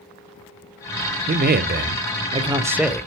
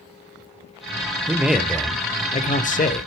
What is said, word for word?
He may have been. I can't say.